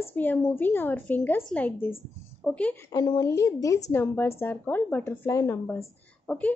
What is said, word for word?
we are moving our fingers like this, okay, and only these numbers are called butterfly numbers, okay.